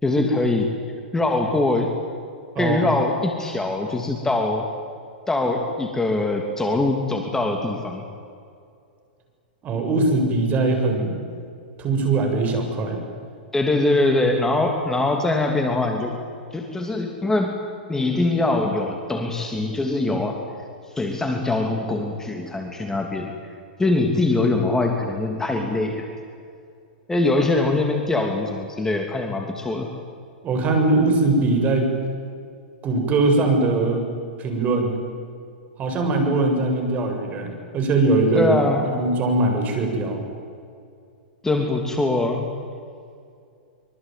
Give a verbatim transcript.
就是可以绕过，可以绕一哦，条，就是到到一个走路走不到的地方。哦，乌斯比在很突出来的一小块。对对对对对，然后然后在那边的话，你就就就是因为你一定要有东西，就是有水上交通工具才能去那边。就是你自己游泳的话，可能就太累了。因为有一些人会去那边钓鱼什么之类的，看起来蛮不错的。我看乌斯比在谷歌上的评论，好像蛮多人在那边钓鱼的，而且有一个对啊，地方装满了雀鲷。真不错。